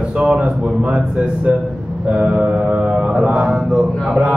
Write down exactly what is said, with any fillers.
Personas, buen martes, uh, hablando, hablando.